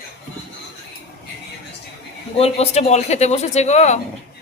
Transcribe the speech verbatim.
গোল পোস্টে বল খেতে বসেছে গো।